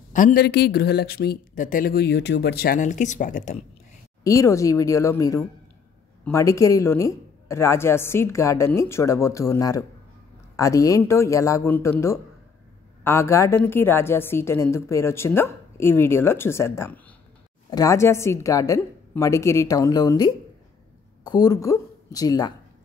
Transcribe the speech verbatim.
అందరికీ గృహలక్ష్మి the Telugu YouTuber ఛానల్కి స్వాగతం. ఈరోజు ఈ వీడియోలో మీరు మడికేరిలోని రాజా సీడ్ గార్డెన్ని చూడబోతూ ఉన్నారు. అది ఏంటో ఎలాగుంటుందో, ఆ గార్డెన్కి రాజా సీడ్ అని ఎందుకు పేరు వచ్చిందో ఈ వీడియోలో చూసేద్దాం. రాజా సీడ్ గార్డెన్ మడికేరి టౌన్లో ఉంది, కూర్గ్ జిల్లా.